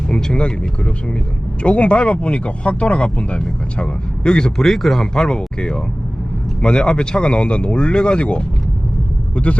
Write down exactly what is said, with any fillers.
엄청나게 미끄럽습니다. 조금 밟아보니까 확 돌아가 본다 아닙니까 차가. 여기서 브레이크를 한번 밟아볼게요. 만약 앞에 차가 나온다 놀래가지고 어떠세요?